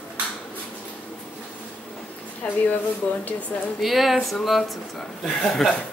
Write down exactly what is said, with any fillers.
Have you ever burnt yourself? Yes, a lot of times.